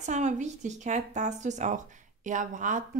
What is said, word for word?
Wichtigkeit, dass du es auch erwarten